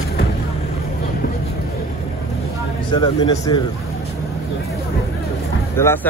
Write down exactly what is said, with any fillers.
Set up mini series. De la